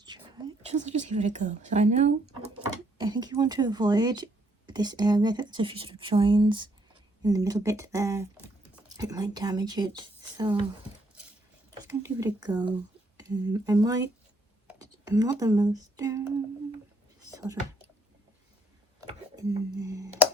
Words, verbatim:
Just, just give it a go. So I know, I think you want to avoid this area, so if you sort of joins in the middle bit there, it might damage it. So I'm just going to give it a go. Um, I might, I'm not the most, um, sort of in there.